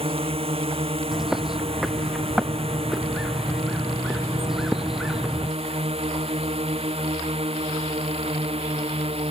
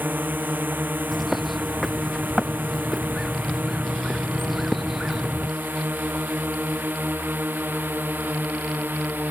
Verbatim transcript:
(no speech)